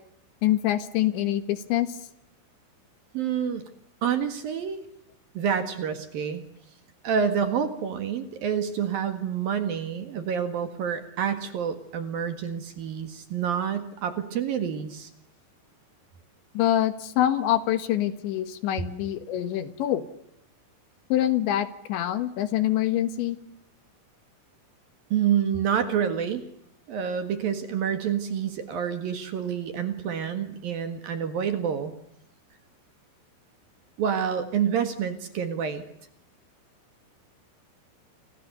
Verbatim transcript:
investing in a business? Hmm, honestly, that's risky. Uh, the whole point is to have money available for actual emergencies, not opportunities. But some opportunities might be urgent too. Couldn't that count as an emergency? Mm, not really, uh, because emergencies are usually unplanned and unavoidable, while investments can wait.